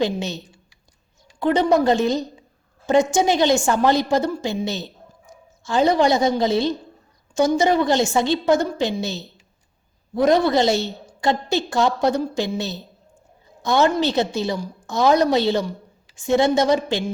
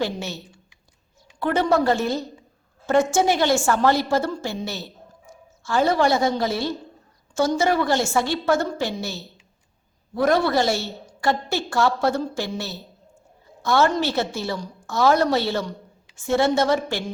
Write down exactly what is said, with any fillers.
பெண்ணே. குடும்பங்களில் பிரச்சனைகளை சமாளிப்பதும் பெண்ணே. அலுவலகங்களில் தொந்தரவுகளை சகிப்பதும் பெண்ணே. உறவுகளை கட்டி காப்பதும் பெண்ணே. ஆன்மீகத்திலும் ஆளுமையிலும் சிறந்தவர் பெண்ணே.